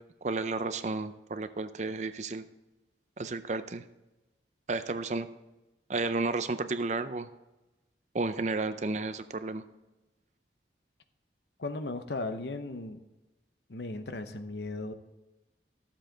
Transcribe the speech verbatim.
¿Cuál es la razón por la cual te es difícil acercarte a esta persona? ¿Hay alguna razón particular o, o en general tenés ese problema? Cuando me gusta alguien, me entra ese miedo